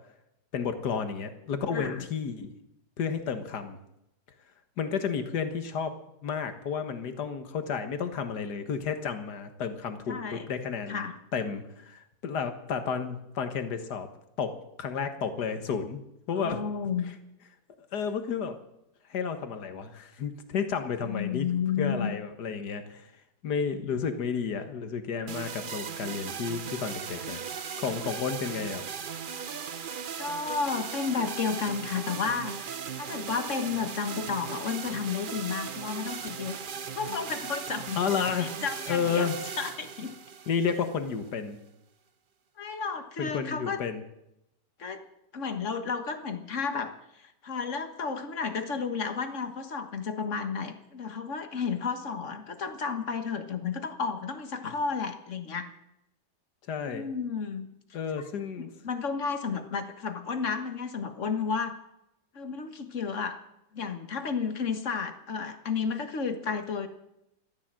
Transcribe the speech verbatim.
เป็นบทกลอนอย่างเงี้ยแล้วก็เว้นที่เพื่อให้เติมคำมันก็จะมีเพื่อนที่ชอบมากเพราะว่ามันไม่ต้องเข้าใจไม่ต้องทำอะไรเลยคือแค่จำมาเติมคำถูกปุ๊บได้คะแนนเต็มแต่ตอนตอนเคนไปสอบตกครั้งแรกตกเลยศูนย์เพราะว่าเออก็คือแบบให้เราทำอะไรวะให้จำไปทำไมนี่เพื่ออะไรแบบอะไรอย่างเงี้ยไม่รู้สึกไม่ดีอ่ะรู้สึกแย่มากกับระบบการเรียนที่ที่ตอนเด็กๆของของอ้นเป็นไงอ่ะก็เป็นแบบเดียวกันค่ะแต่ว่าถ้าเกิดว่าเป็นแบบจำไปต่ออ่ะอ้นจะทำได้ดีมากเพราะไม่ต้องคิดเยอะเพราะว่าเป็นคนจำอ๋อเหรอจำเออใช่นี่เรียกว่าคนอยู่เป็นไม่หรอกคือเขาก็ก็เหมือนเราเราก็เหมือนถ้าแบบพอเริ่มโตขึ้นมาหน่อยก็จะรู้แล้วว่าแนวข้อสอบมันจะประมาณไหนเดี๋ยวเขาก็เห็นพอสอนก็จำจำไปเถอะเดี๋ยวมันก็ต้องออกมันต้องมีสักข้อแหละอะไรเงี้ยใช่เออซึ่งมันก็ง่ายสำหรับสำหรับอ้นนะมันง่ายสำหรับอ้นเพราะว่าเออไม่ต้องคิดเยอะอะอย่างถ้าเป็นคณิตศาสตร์เอออันนี้มันก็คือตายตัว